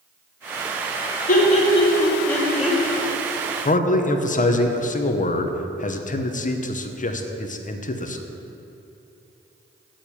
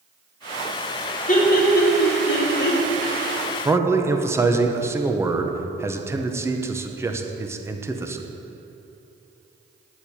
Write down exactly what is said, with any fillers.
Chronically emphasizing a single word has a tendency to suggest its antithesis.